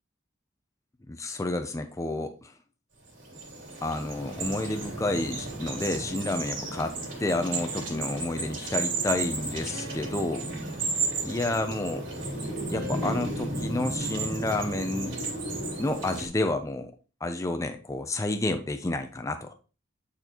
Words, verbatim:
それがですね、こう、あの、思い出深いので、辛ラーメンやっぱ買って、あの時の思い出に浸りたいんですけど、いや、もう、やっぱあの時の辛ラーメンの味ではもう、味をね、こう再現できないかなと。